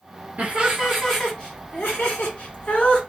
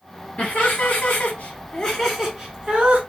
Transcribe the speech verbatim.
Oh.